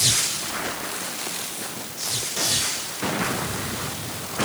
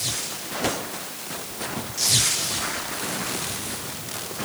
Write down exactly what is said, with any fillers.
(no speech)